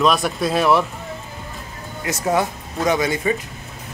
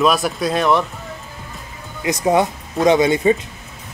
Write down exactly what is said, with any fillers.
दिलवा सकते हैं और इसका पूरा बेनिफिट